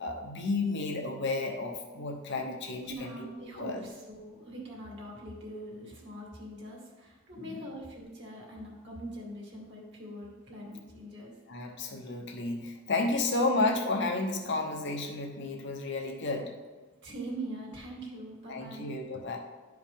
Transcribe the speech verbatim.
uh, be made aware of what climate change can do Yeah, we to hope us. so. We can adopt little small changes to make our future and upcoming generation for a pure climate changes. Absolutely. Thank you so much for having this conversation with me. It was really good. Same here. Thank you. Bye Thank bye. you. Bye bye.